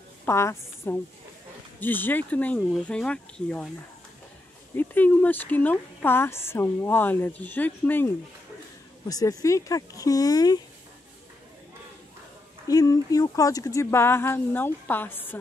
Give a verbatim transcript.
passam. De jeito nenhum. Eu venho aqui, olha. E tem umas que não passam, olha, de jeito nenhum. Você fica aqui e, e o código de barra não passa.